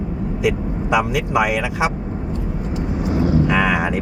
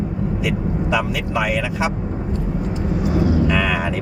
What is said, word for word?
ติดต่ำนิดหน่อยนะครับอ่านี่